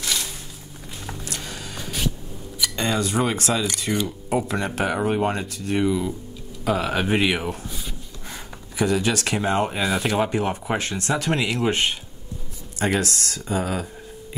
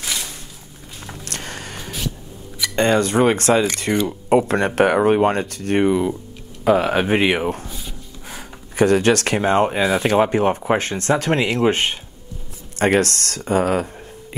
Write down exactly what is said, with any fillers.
And I was really excited to open it, but I really wanted to do uh, a video because it just came out, and I think a lot of people have questions. Not too many English, I guess, uh,